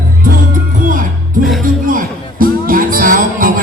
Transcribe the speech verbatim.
ถูกทุกงวดถูกทุกงวดหลานสาวเอา